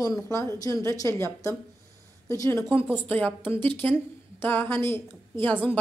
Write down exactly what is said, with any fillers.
Çoğunlukla ıcığını reçel yaptım. Icığını komposto yaptım derken daha hani yazın